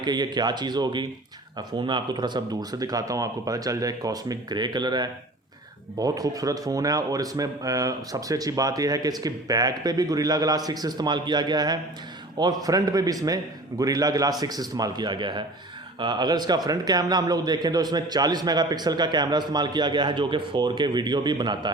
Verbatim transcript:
कि ये क्या चीज़ होगी। फ़ोन में आपको थोड़ा सा दूर से दिखाता हूँ, आपको पता चल जाए। कॉस्मिक ग्रे कलर है, बहुत खूबसूरत फ़ोन है। और इसमें आ, सबसे अच्छी बात यह है कि इसके बैक पे भी गोरिल्ला ग्लास सिक्स इस्तेमाल किया गया है और फ्रंट पे भी इसमें गोरिल्ला ग्लास सिक्स इस्तेमाल किया गया है। आ, अगर इसका फ्रंट कैमरा हम लोग देखें तो इसमें चालीस मेगापिक्सल का कैमरा इस्तेमाल किया गया है जो कि फोर के वीडियो भी बनाता है।